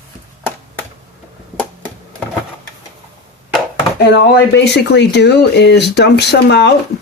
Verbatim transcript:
And all I basically do is dump some out